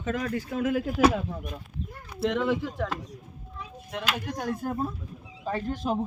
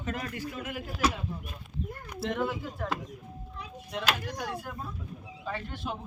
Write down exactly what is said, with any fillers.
टका डिस्काउंट हेले केते आपनकर तेरह लाख चालीस तेरह लाख चालीस आपन पाइबे सब